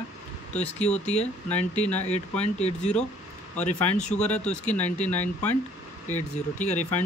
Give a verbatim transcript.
तो इसकी होती है ninety eight point eight zero और रिफाइंड शुगर है तो इसकी ninety nine point eight zero. ठीक है, रिफाइंड